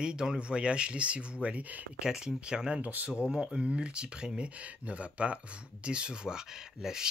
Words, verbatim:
Dans le voyage, laissez-vous aller et Kathleen Kiernan dans ce roman multiprimé ne va pas vous décevoir. La